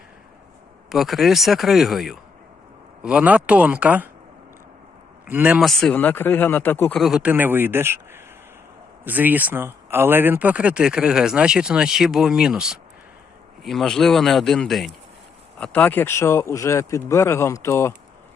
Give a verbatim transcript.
Покрився кригою. Вона тонка, не масивна крига, на таку кригу ти не вийдеш, звісно. Але він покритий кригою, значить вночі був мінус. І, можливо, не один день. А так, якщо вже під берегом, то